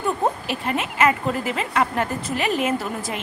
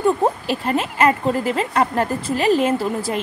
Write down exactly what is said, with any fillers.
টুকু এখানে অ্যাড করে দেবেন আপনাদের চুলের লেন্থ অনুযায়ী।